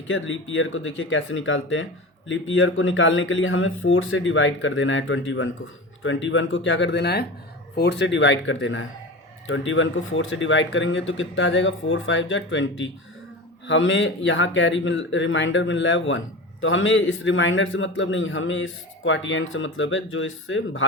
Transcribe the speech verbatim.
ठीक है, leap year को देखिए कैसे निकालते हैं। लीप ईयर को निकालने के लिए हमें फोर से डिवाइड कर देना है ट्वेंटी वन को। ट्वेंटी वन को क्या कर देना है, फोर से डिवाइड कर देना है। ट्वेंटी वन को फोर से डिवाइड करेंगे तो कितना आ जाएगा, फोर फाइव जा ट्वेंटी। हमें यहाँ कैरी मिल रिमाइंडर मिल रहा है वन, तो हमें इस रिमाइंडर से मतलब नहीं, हमें इस क्वाटिएंट से मतलब है जो इससे